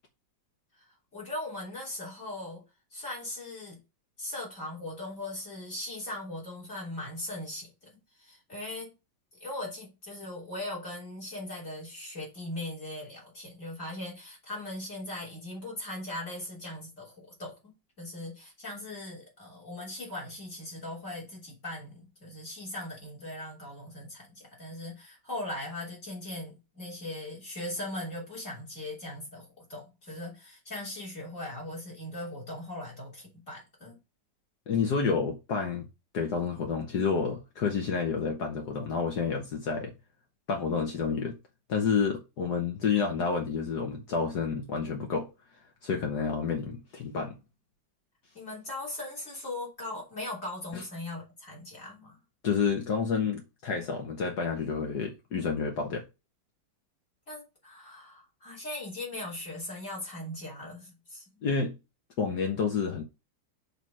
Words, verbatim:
我觉得我们那时候算是社团活动或是系上活动算蛮盛行的，因为因为我记就是我也有跟现在的学弟妹这些聊天，就发现他们现在已经不参加类似这样子的活动，就是像是呃我们气管系其实都会自己办，就是系上的营队让高中生参加，但是后来的话就渐渐那些学生们就不想接这样子的活动，就是像系学会啊或是营队活动后来都停办了。诶你说有办给高中的活动，其实我科系现在也有在办这活动，然后我现在也是在办活动的其中一员。但是我们最近遇到很大问题，就是我们招生完全不够，所以可能要面临停办。你们招生是说高没有高中生要来参加吗？就是高中生太少，我们再办下去就会预算就会爆掉。那啊，现在已经没有学生要参加了，是不是？因为往年都是很